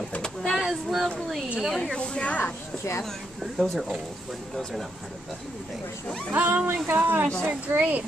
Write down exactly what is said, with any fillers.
That is lovely. So your gosh, Jeff. Those are old. Those are not part of the thing. Oh my gosh, they're great.